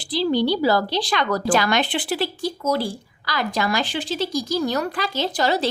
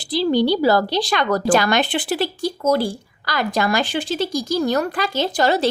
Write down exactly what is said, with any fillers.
ষষ্ঠীর মিনি ব্লগে স্বাগত। জামাই ষষ্ঠীতে কি করি আর জামাই ষষ্ঠীতে কি কি নিয়ম থাকে চলো দেখি।